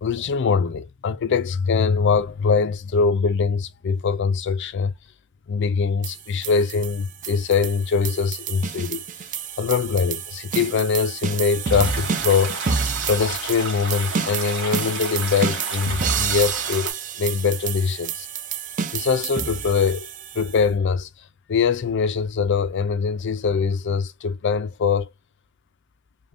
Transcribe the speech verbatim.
Original modeling. Architects can walk clients through buildings before construction begins, visualizing design choices in three D. Urban planning. City planners simulate traffic flow, pedestrian movement, and environmental impact in V R to make better decisions. Disaster prepar- preparedness. V R simulations allow emergency services to plan for